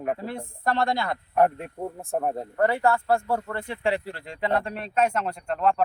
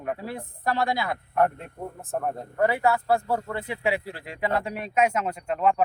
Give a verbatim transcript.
तुम्ही समाधानी आहात? अगदी पूर्ण समाधानी. बरं, इथं आसपास भरपूर शेतकरी पेरूचे, त्यांना तुम्ही काय सांगू शकता वापर